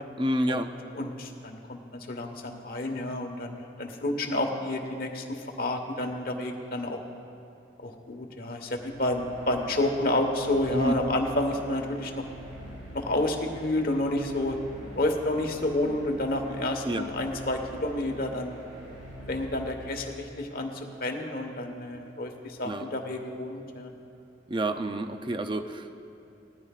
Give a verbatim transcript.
Mhm, ja. Und und dann kommt man so langsam rein, ja, und dann dann flutschen auch die die nächsten Fragen dann in der Regel dann auch auch gut, ja. Ist ja wie beim beim Joggen auch so, ja. Am Mhm. Anfang ist man natürlich noch noch ausgekühlt und noch nicht so läuft noch nicht so rund und dann nach dem ersten Ja. ein, zwei Kilometer, dann fängt dann der Kessel richtig an zu brennen und dann, äh, läuft die Sache in Ja. der Regel rund, ja. Ja, mhm, okay, also